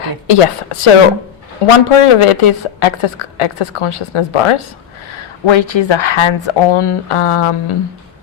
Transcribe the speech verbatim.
Okay. Yes. So mm-hmm. one part of it is access access consciousness bars, which is a hands-on um,